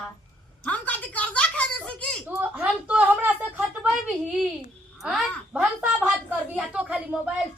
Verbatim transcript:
हम कथि कर्जा खेले से की तू हम तो हमरा से खटबै भी हां भंसा भात करबी आ तो खाली मोबाइल